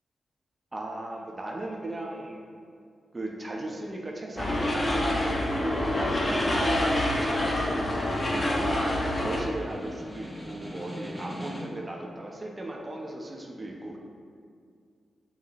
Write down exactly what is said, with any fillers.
아, 뭐 나는 그냥 그 자주 쓰니까 책상 위에 자주 놓고 뭐 거실에 놔둘 수도 있고 어디 안 보이는데 놔뒀다가 쓸 때만 꺼내서 쓸 수도 있고